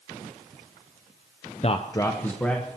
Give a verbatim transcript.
Doc dropped his breath.